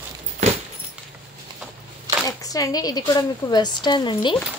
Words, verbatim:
Next అండి ఇది కూడా మీకు వెస్టర్న్ అండి.